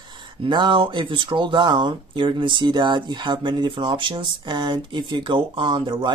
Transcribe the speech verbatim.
Now if you scroll down, you're going to see that you have many different options, and if you go on the right